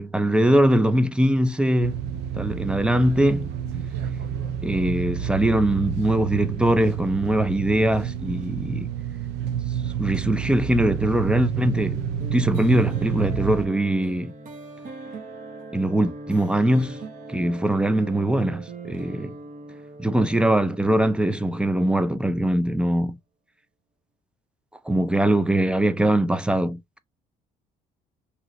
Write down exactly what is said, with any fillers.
alrededor del dos mil quince tal, en adelante, eh, salieron nuevos directores con nuevas ideas y resurgió el género de terror. Realmente estoy sorprendido de las películas de terror que vi en los últimos años, que fueron realmente muy buenas. Eh, yo consideraba el terror antes de eso un género muerto prácticamente, no, como que algo que había quedado en el pasado.